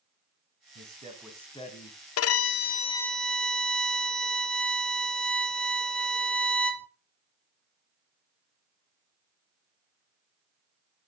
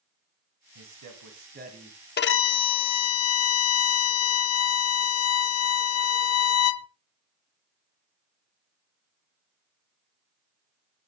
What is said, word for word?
His step was steady.